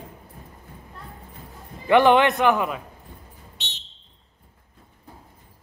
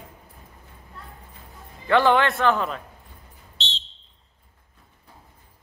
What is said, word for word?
يلا وين سافرك؟